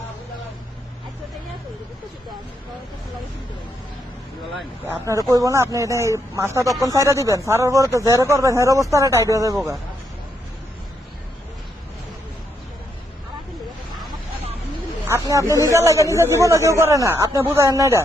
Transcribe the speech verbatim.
আপনারা কইব না আপনি মাছটা তখন সাইডা দিবেন, সারার পরে তো জেরে করবেন, হের অবস্থানে টাইট হয়ে যাবো গা। আপনি আপনি নিজের লাগে নিজের জীবনে কেউ করে না, আপনি বুঝায়েন না এটা।